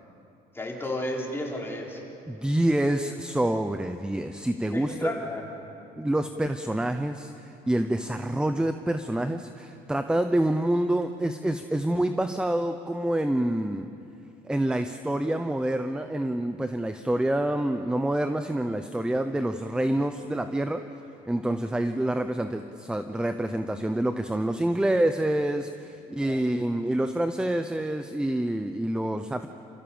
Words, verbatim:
Que ahí todo es diez sobre diez. diez sobre diez. Si te gustan los personajes y el desarrollo de personajes, trata de un mundo, es, es, es muy basado como en, en la historia moderna, en, pues en la historia no moderna, sino en la historia de los reinos de la tierra. Entonces hay la representación de lo que son los ingleses y, y los franceses y, y los